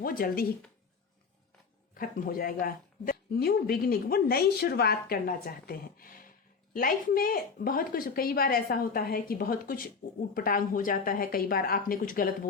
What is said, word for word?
वो जल्दी ही खत्म हो जाएगा। न्यू बिगिनिंग, वो नई शुरुआत करना चाहते हैं। लाइफ में बहुत कुछ, कई बार ऐसा होता है कि बहुत कुछ उटपटांग हो जाता है, कई बार आपने कुछ गलत